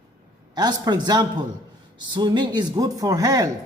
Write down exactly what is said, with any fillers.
As for example, swimming is good for health.